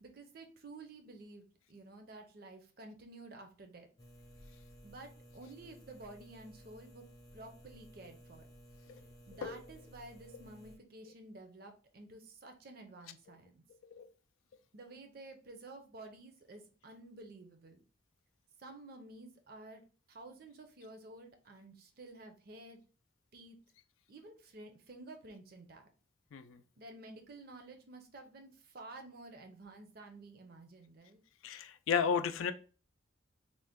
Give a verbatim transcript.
because they truly believed, you know, that life continued after death, but only if the body and soul were properly cared for. That is why this mummification developed into such an advanced science. The way they preserve bodies is unbelievable. Some mummies are thousands of years old and still have hair, teeth, even fr- fingerprints intact. Mhm. Their medical knowledge must have been far more advanced than we imagine, right? Yeah, oh, definitely.